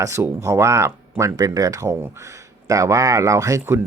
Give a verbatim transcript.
สูงเพราะว่ามันเป็นเรือธงแต่ว่าเราให้คุณ